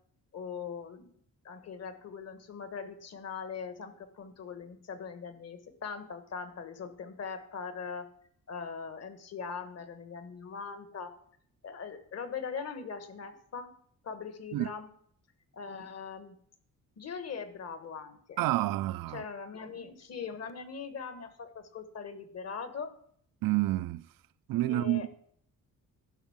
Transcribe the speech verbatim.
o anche il rap, quello insomma tradizionale, sempre appunto quello iniziato negli anni settanta, ottanta, le Salt and Pepper, uh, M C Hammer negli anni novanta. Uh, roba italiana mi piace Neffa, Fabri Fibra, mm. uh, Gioli è bravo anche. Ah. C'era una mia, ami- sì, una mia amica mi ha fatto ascoltare Liberato. Mm. A me non- E